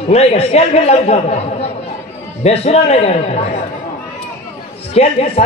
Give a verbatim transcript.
नहीं का स्केल भी लग जाता बेसुरा नहीं करो स्केल